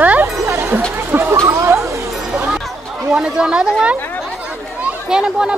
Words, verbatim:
You want to do another one? Hannah,